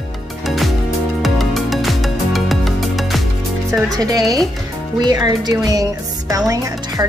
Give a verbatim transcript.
So today we are doing spelling target